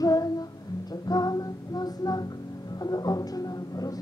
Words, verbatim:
Czekamy na znak, aby oczy nam roz...